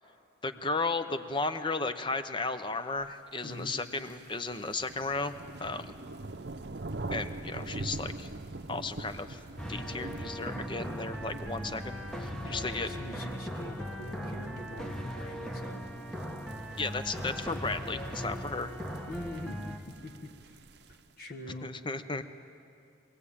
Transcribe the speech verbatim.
The girl, the blonde girl that like, hides in Al's armor, is in the second is in the second row, um, and you know she's like also kind of D tier because they're again they're like one second, which they get. Yeah, that's that's for Bradley. It's not for her. True.